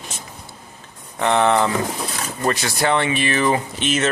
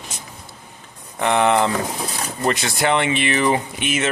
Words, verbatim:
um, which is telling you either